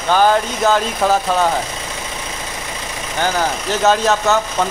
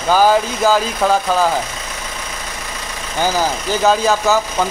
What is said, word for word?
गाड़ी गाड़ी खड़ा खड़ा है है ना। ये गाड़ी आपका